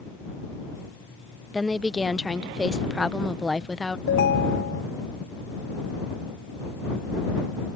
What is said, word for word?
Then they began trying to face the problem of life without